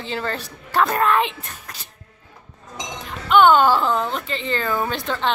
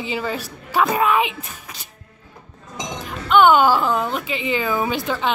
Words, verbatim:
Universe. Copyright! Oh, look at you, Mister